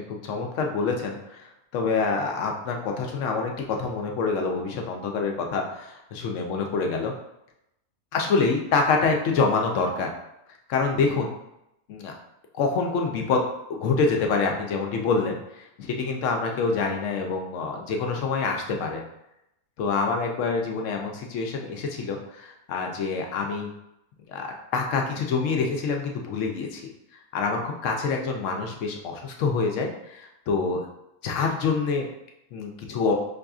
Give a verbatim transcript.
খুব চমৎকার বলেছেন। তবে আ আপনার কথা শুনে আমার একটি কথা মনে পড়ে গেল, ভবিষ্যৎ অন্ধকারের কথা শুনে মনে পড়ে গেল। আসলেই টাকাটা একটু জমানো দরকার। কারণ দেখুন, উম আ কখন কোন বিপদ ঘটে যেতে পারে আপনি যেমনটি বললেন, সেটি কিন্তু আমরা কেউ জানি না এবং অ যেকোনো সময় আসতে পারে। তো আমার একবার জীবনে এমন সিচুয়েশন এসেছিল আ যে আমি আ টাকা কিছু জমিয়ে রেখেছিলাম কিন্তু ভুলে গিয়েছি। আর আমার খুব কাছের একজন মানুষ বেশ অসুস্থ হয়ে যায়। তো যার জন্যে উম কিছু অ